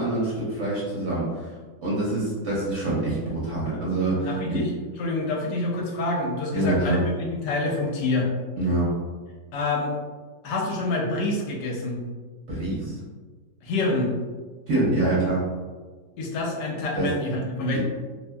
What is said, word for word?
anderes Stück Fleisch zusammen. Und das ist das ist schon echt brutal. Also, Darf ich i dich Entschuldigung, darf ich dich nur kurz fragen? Du hast ja, gesagt, alle klar. möglichen Teile vom Tier. Ja. Ähm, hast du schon mal Bries gegessen? Bries? Hirn. Hirn, ja, ja, klar. Ist das ein Teil Das, von welchem?